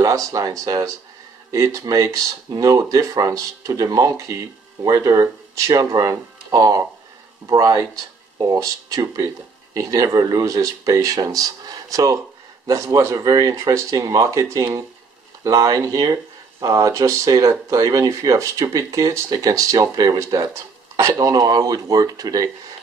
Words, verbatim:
Last line says, it makes no difference to the monkey whether children are bright or stupid. He never loses patience. So that was a very interesting marketing line here. Uh, just say that uh, even if you have stupid kids, they can still play with that. I don't know how it would work today.